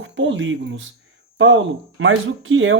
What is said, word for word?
polígonos. Paulo, mas o que é